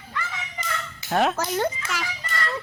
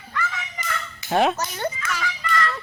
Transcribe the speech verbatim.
হ্যাঁ